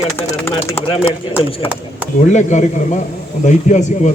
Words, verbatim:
ನನ್ನ ಮಾತಿಗೆ ವಿರಾಮ ಹೇಳ್ತೀನಿ. ನಮಸ್ಕಾರ. ಒಳ್ಳೆ ಕಾರ್ಯಕ್ರಮ, ಒಂದು ಐತಿಹಾಸಿಕವಾದ